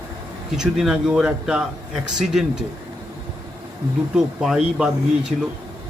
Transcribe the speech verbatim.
কিছুদিন আগে ওর একটা অ্যাক্সিডেন্টে দুটো পাই বাদ গিয়েছিল,